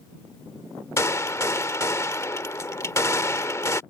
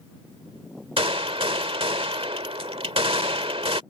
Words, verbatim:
(no speech)